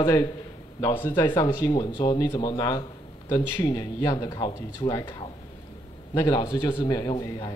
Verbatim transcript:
在老师在上新闻说你怎么拿跟去年一样的考题出来考，那个老师就是没有用 A I。